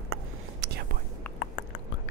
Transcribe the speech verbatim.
Yeah, boy.